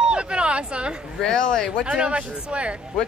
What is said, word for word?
Flippin' awesome. Really? What I don't know if I should swear. What